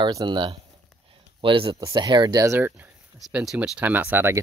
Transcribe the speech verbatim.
hours in the, what is it, the Sahara Desert. I spend too much time outside, I get